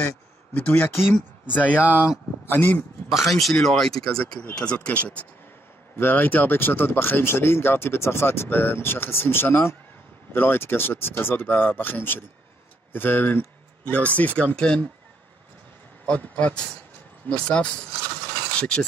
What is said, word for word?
מדויקים, זה היה, אני בחיים שלי לא ראיתי כזה, כזאת קשת. וראיתי הרבה קשתות בחיים שלי, גרתי בצרפת במשך עשרים שנה, ולא ראיתי קשת כזאת בחיים שלי. ולהוסיף גם כן עוד פרט נוסף, שכש